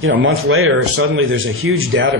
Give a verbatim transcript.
you know, a month later, suddenly there's a huge data